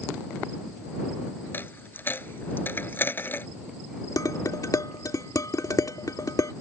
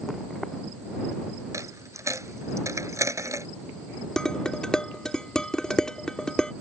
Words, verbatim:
(no speech)